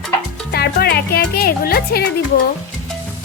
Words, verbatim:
তারপর একে একে এগুলো ছেড়ে দিব।